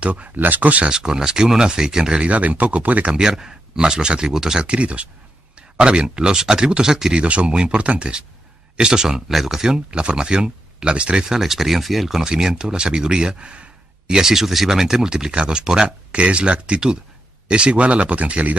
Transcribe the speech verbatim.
las cosas con las que uno nace y que en realidad en poco puede cambiar, más los atributos adquiridos. Ahora bien, los atributos adquiridos son muy importantes. Estos son la educación, la formación, la destreza, la experiencia, el conocimiento, la sabiduría, y así sucesivamente multiplicados por A, que es la actitud. Es igual a la potencialidad